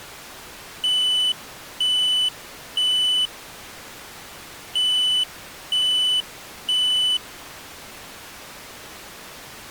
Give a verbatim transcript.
(no speech)